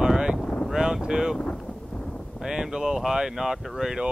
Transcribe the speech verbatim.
All right, round two. I aimed a little high and knocked it right over.